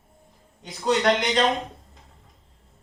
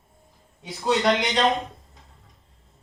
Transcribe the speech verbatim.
इसको इधर ले जाऊं